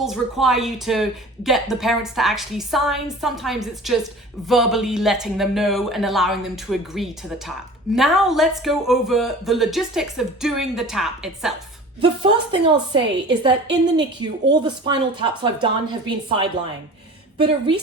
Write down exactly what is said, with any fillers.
require you to get the parents to actually sign. Sometimes it's just verbally letting them know and allowing them to agree to the tap. Now let's go over the logistics of doing the tap itself. The first thing I'll say is that in the N I C U, all the spinal taps I've done have been side lying, but a recent